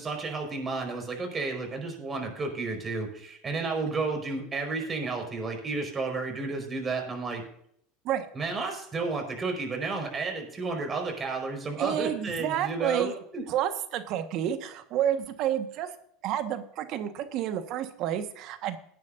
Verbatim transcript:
such a healthy mind. I was like, okay, look, I just want a cookie or two. And then I will go do everything healthy, like eat a strawberry, do this, do that. And I'm like, right, man, I still want the cookie, but now I've added two hundred other calories, some other things, you know? Exactly, plus the cookie, whereas if I had just had the freaking cookie in the first place, I